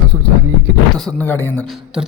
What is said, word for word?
सोडचं आणि किती तासातनं गाडी येणार तर